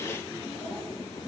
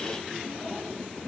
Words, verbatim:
(no speech)